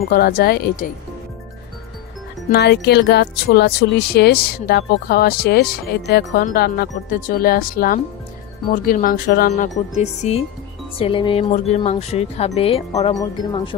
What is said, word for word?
করা যায় এটাই। নারকেল গাছ ছোলাছুলি শেষ, ডাপো খাওয়া শেষ। এই তো এখন রান্না করতে চলে আসলাম। মুরগির মাংস রান্না করতেছি। ছেলে মেয়ে মুরগির মাংসই খাবে, ওরা মুরগির মাংস